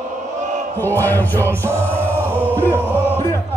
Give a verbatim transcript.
Wołają wciąż.